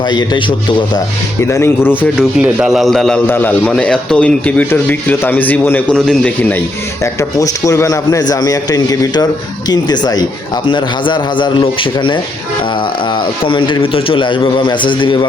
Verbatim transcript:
ভাই এটাই সত্য কথা, ইদানিং গ্রুপে ঢুকলে দালাল দালাল দালাল, মানে এত ইনকিউবেটর বিক্রেতা আমি জীবনে কোনো দিন দেখি নাই। একটা পোস্ট করবেন আপনি যে আমি একটা ইনকিউবেটর কিনতে চাই, আপনার হাজার হাজার লোক সেখানে কমেন্টের ভিতর চলে আসবে বা মেসেজ দিবে বা